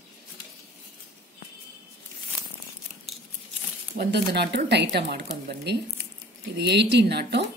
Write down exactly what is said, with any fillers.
ಒಂದೊಂದು ನಾಟು ಟೈಟ್ ಮಾಡ್ಕೊಂಡು ಬನ್ನಿ. ಇದು ಏಯ್ಟೀನ್ ನಾಟು.